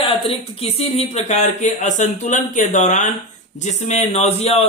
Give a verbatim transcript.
अतिरिक्त किसी भी प्रकार के असंतुलन के दौरान जिसमें नौजिया